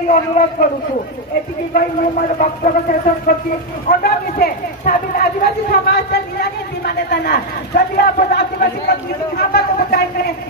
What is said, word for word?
अनुरोध करूँ एति मोर वक्तव्य शेष करती अंधविषे साबिन आदिवासी समाज निरानी मान्यता ना जदि आप आदिवासी को खाना को चाहिए